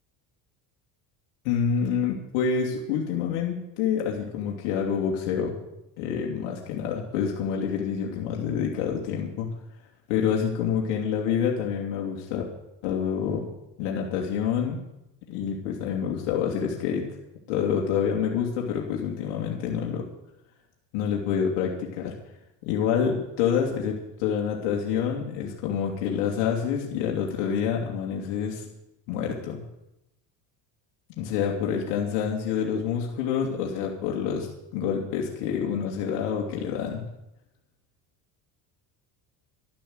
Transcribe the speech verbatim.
Mm, pues últimamente, así como que hago boxeo, eh, más que nada, pues es como el ejercicio que más le he dedicado tiempo. Pero así como que en la vida también me ha gustado la natación y pues también me gustaba hacer skate. Todo, todavía me gusta, pero pues últimamente no lo, no lo he podido practicar. Igual todas, excepto la natación, es como que las haces y al otro día amaneces muerto, sea por el cansancio de los músculos o sea por los golpes que uno se da o que le dan.